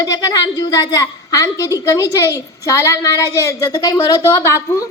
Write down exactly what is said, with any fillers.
देखन हाम जीव dacha harm केदी कमी छे शालाल महाराजे जत काही मरो तो बापू